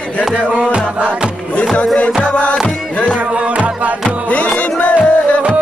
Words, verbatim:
He